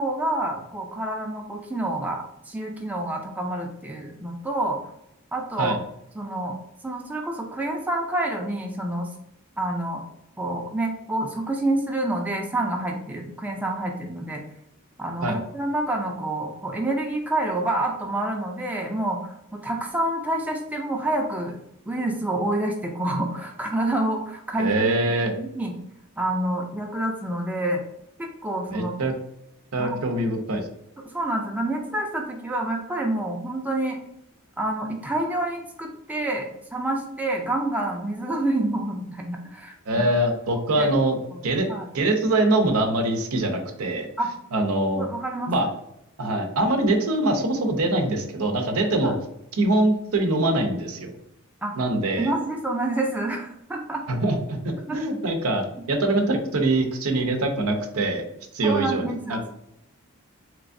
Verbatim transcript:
方が、こう、体のこう機能が、治癒機能が高まるっていうのと、あはい。と、その、その、それこそクエン酸回路に、その、あの、こうね、こう促進するので、酸が入ってる、クエン酸が入ってるので、あの、はい。お腹の中のこう、こうエネルギー回路がバーッと回るので、もう、もうたくさん代謝して、もう早くウイルスを追い出して、こう、体を改善えに、あの、役立つので、結構、ー、その、めちゃくちゃ興味深いです。そそうなんですよ。だから熱出した時は、やっぱりもう本当に、あの、大量に作って、冷まして、ガンガン水代わりに飲むみたいな。えー、僕はあで、の、解熱、はい。解熱剤飲むのあんまり好きじゃなくて、あ、あの、わわかります。まあ、はい、あんまり熱、まあそもそも出ないんですけど、なんか出てもあ、基本薬飲まないんですよ。なあ、んで、同じです、同じです。なんか、やたらめったら薬口に入れたくなくて、必要以上に。あ、熱、